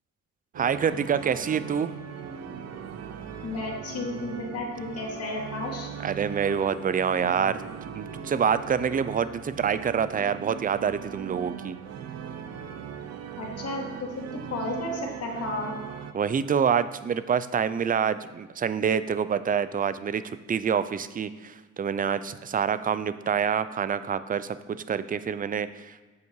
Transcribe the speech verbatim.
हाय कृतिका, कैसी है तू? मैं अच्छी हूँ। तू बता, तू कैसा है आकाश? अरे मैं भी बहुत बढ़िया हूँ यार। तुम- तुझसे बात करने के लिए बहुत दिन से ट्राई कर रहा था यार, बहुत याद आ रही थी तुम लोगों की। अच्छा, तो फिर तू कॉल कर सकता था। वही तो, आज मेरे पास टाइम मिला। आज संडे है, तेरे को पता है, तो आज मेरी छुट्टी थी ऑफिस की। तो मैंने आज सारा काम निपटाया, खाना खाकर सब कुछ करके फिर मैंने